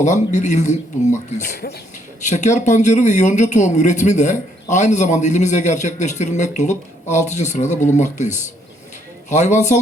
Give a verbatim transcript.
olan bir ilde bulunmaktayız. Şeker pancarı ve yonca tohumu üretimi de aynı zamanda ilimizde gerçekleştirilmekte olup altıncı sırada bulunmaktayız. Hayvansal